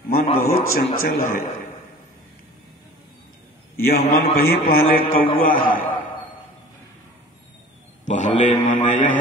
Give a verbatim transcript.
मन बहुत चंचल है। यह मन वही पहले कौआ है, पहले मन यह